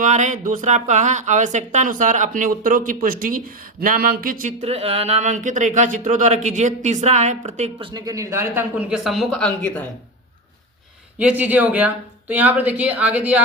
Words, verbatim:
है। दूसरा आपका है आवश्यकता अनुसार अपने उत्तरों की पुष्टि नामांकित चित्र नामांकित रेखा चित्रों द्वारा कीजिए। तीसरा है प्रत्येक प्रश्न के निर्धारित अंक उनके सम्मुख अंकित है। ये चीजें हो गया। तो यहाँ पर देखिए आगे दिया